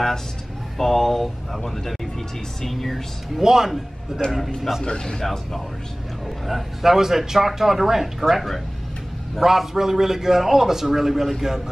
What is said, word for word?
Last fall, I won the W P T Seniors. Won the W P T uh, about thirteen thousand dollars. Yeah. Oh, nice. That was at Choctaw Durant, correct? Correct. Nice. Rob's really, really good. All of us are really, really good.